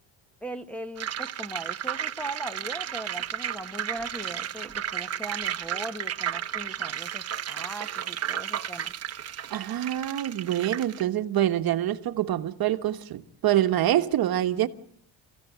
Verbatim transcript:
Él, él, pues como ha hecho eso toda la vida, de verdad que nos da muy buenas ideas de, de cómo queda mejor y de cómo optimizar los espacios y todo ese tema. Ay, bueno, entonces, bueno, ya no nos preocupamos por el constru- por el maestro, ahí ya